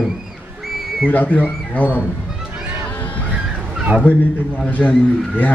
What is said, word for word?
Hồi đó thì nhau rồi. À, bên đi tìm là